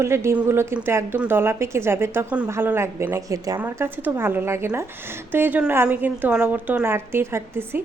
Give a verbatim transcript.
করলে ডিমগুলো কিন্তু একদম দলা পেকে যাবে, তখন ভালো লাগবে না খেতে, আমার কাছে তো ভালো লাগে না। তো এই জন্য আমি কিন্তু অনবরত নাড়তেই থাকতেছি।